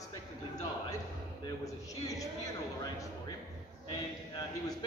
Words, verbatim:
unexpectedly died. There was a huge funeral arranged for him, and uh, he was